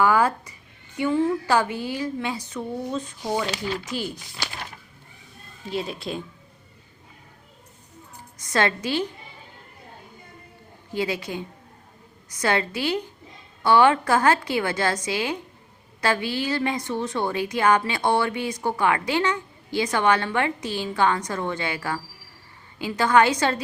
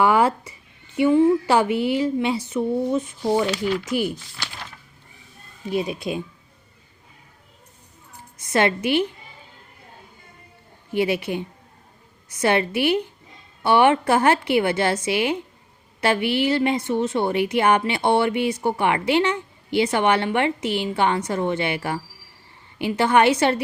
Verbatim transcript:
रात क्यों तवील महसूस हो रही थी? ये देखें, सर्दी, ये देखें, सर्दी और कहत की वजह से तवील महसूस हो रही थी। आपने और भी इसको काट देना है। ये सवाल नंबर तीन का आंसर हो जाएगा। इंतहाई सर्दी